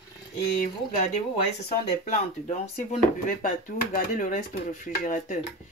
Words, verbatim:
Et vous gardez, vous voyez, ce sont des plantes. Donc, si vous ne buvez pas tout, gardez le reste au réfrigérateur.